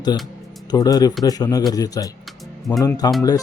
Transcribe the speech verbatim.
तर थोडं रिफ्रेश होणं गरजेचं आहे. म्हणून थांबले